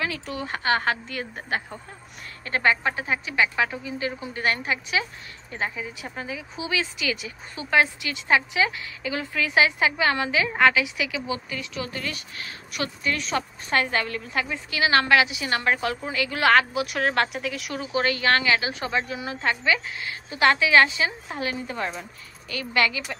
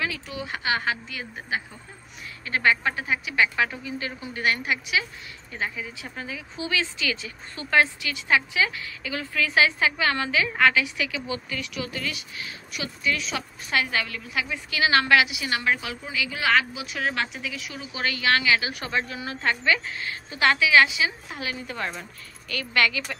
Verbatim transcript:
একটু হাত দিয়ে দেখাও। হ্যাঁ, এটা ব্যাক পার্টটা থাকছে, ব্যাক পার্টও কিন্তু এরকম ডিজাইন থাকছে। এ দেখা দিচ্ছি আপনাদেরকে, খুবই স্টিচ, সুপার স্টিচ থাকছে। এগুলো ফ্রি সাইজ থাকবে আমাদের আঠাইশ থেকে বত্রিশ, চৌত্রিশ, ছত্রিশ সব সাইজ অ্যাভেলেবেল থাকবে। স্ক্রিনে নাম্বার আছে, সেই নাম্বারে কল করুন। এগুলো আট বছরের বাচ্চা থেকে শুরু করে ইয়াং অ্যাডাল্ট সবার জন্য থাকবে। তো তাড়াতাড়ি আসেন, তাহলে নিতে পারবেন। এই ব্যাগে